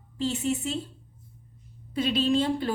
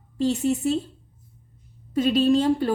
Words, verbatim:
P C C, pyridinium chloride.